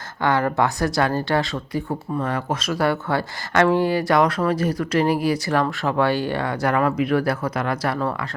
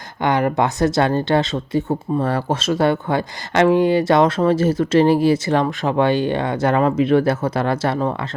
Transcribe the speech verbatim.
আর বাসের জার্নিটা সত্যি খুব কষ্টদায়ক হয়। আমি যাওয়ার সময় যেহেতু ট্রেনে গিয়েছিলাম, সবাই যারা আমার ভিডিও দেখো তারা জানো, আশা